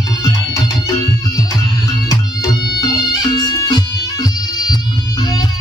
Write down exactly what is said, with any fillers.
(no speech)